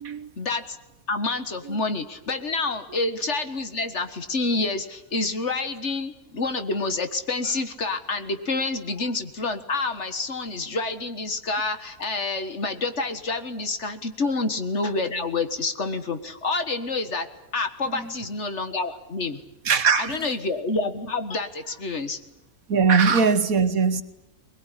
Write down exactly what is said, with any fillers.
that amount of money. But now a child who is less than fifteen years is riding one of the most expensive car, and the parents begin to flaunt, ah, my son is riding this car, uh, my daughter is driving this car. They don't want to know where that wealth is coming from. All they know is that, ah, poverty is no longer our name. I don't know if you, you have had that experience. Yeah, yes, yes, yes.